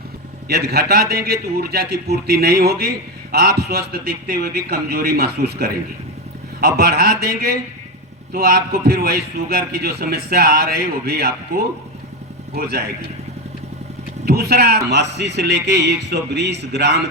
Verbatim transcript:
यदि घटा देंगे तो ऊर्जा की पूर्ति नहीं होगी, आप स्वस्थ दिखते हुए भी कमजोरी महसूस करेंगे। अब बढ़ा देंगे तो आपको फिर वही शुगर की जो समस्या आ रही वो भी आपको हो जाएगी। दूसरा, अस्सी से लेके एक सौ बीस ग्राम